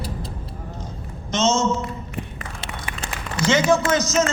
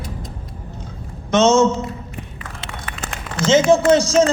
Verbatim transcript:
तो ये जो क्वेश्चन